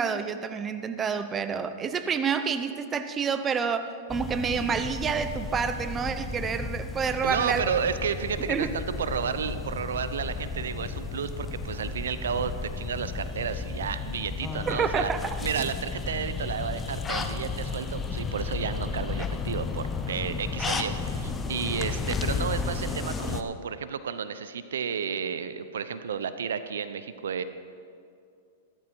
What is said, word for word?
yo también lo he intentado, pero ese primero que dijiste está chido, pero como que medio malilla de tu parte, ¿no? El querer poder robarle. No, pero es que fíjate que no es tanto por robarle, por robarle a la gente, digo, es un plus porque pues al fin y al cabo te chingas las carteras y ya, billetitos, ¿no? O sea, mira, la tarjeta de débito la va a dejar con billetes suelto, pues y por eso ya no cargo el efectivo por eh, X y Y este, pero no, es más el tema como, por ejemplo, cuando necesite, por ejemplo, la tira aquí en México, eh,